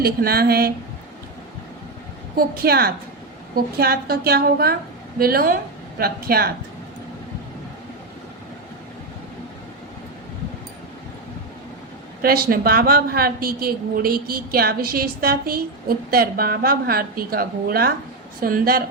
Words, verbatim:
लिखना है कुख्यात। कुख्यात का क्या होगा? विलोम प्रख्यात। प्रश्न, बाबा भारती के घोड़े की क्या विशेषता थी? उत्तर, बाबा भारती का घोड़ा सुंदर